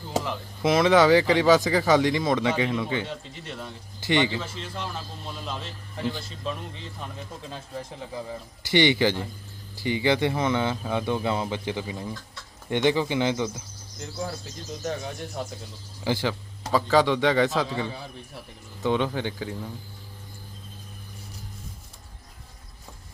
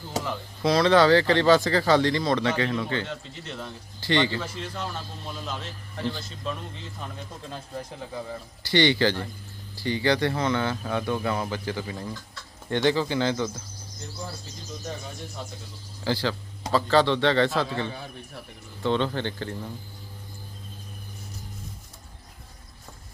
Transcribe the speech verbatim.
phone ਲਾਵੇ phone ਲਾਵੇ ਇੱਕ ਵਾਰੀ ਬਸ ਕਿ ਖਾਲੀ ਨਹੀਂ ਮੋੜਨਾ ਕਿਸੇ ਨੂੰ ਕਿ ਜੀ ਦੇ ਦਾਂਗੇ ਠੀਕ ਹੈ ਵਸ਼ੀ ਦੇ ਹਿਸਾਬ ਨਾਲ ਕੋ ਮੁੱਲ ਲਾਵੇ ਅਜੇ ਵਸ਼ੀ ਬਣੂਗੀ ਥਣ ਵੇਖੋ ਕਿੰਨਾ ਸਪੈਸ਼ਲ ਲੱਗਾ ਵੈਣ ਠੀਕ ਹੈ ਜੀ ਠੀਕ ਹੈ ਤੇ ਹੁਣ ਆ ਦੋ ਗਾਵਾਂ ਬੱਚੇ ਤੋਂ ਬਿਨਾਂ ਹੀ ਇਹਦੇ ਕੋ ਕਿੰਨਾ ਦੁੱਧ ਇਹਦੇ ਕੋ ਹਰਪੀ ਜੀ ਦੁੱਧ ਹੈਗਾ ਜੇ ਸੱਤ ਕਿਲੋ ਅੱਛਾ ਪੱਕਾ ਦੁੱਧ ਹੈਗਾ ਸੱਤ ਕਿਲੋ ਹਰਪੀ ਸੱਤ ਕਿਲੋ ਤੋਰੋ ਫਿਰ ਇੱਕ ਵਾਰੀ ਇਹਨਾਂ ਨੂੰ